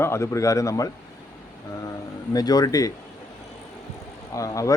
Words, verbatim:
അതുപ്രകാരം നമ്മൾ മെജോറിറ്റി അവർ